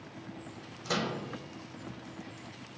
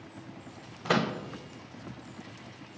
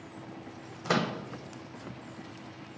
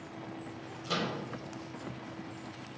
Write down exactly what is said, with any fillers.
(no speech)